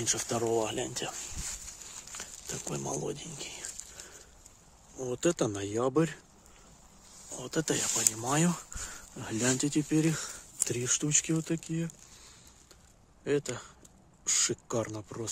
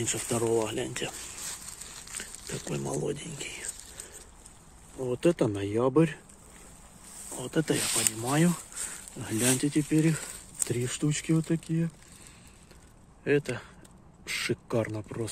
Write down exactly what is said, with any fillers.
Со второго, гляньте. Такой молоденький. Вот это ноябрь. Вот это я понимаю. Гляньте теперь их. Три штучки вот такие. Это шикарно просто.